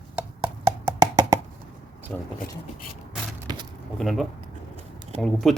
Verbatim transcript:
So அது பக்கத்து okay நண்பா. உங்களுக்கு உப்பு